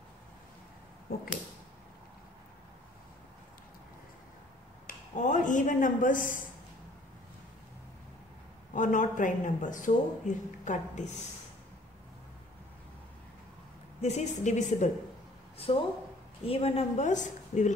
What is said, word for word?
Okay. All even numbers are not prime numbers, so you cut this. This is divisible, so even numbers we will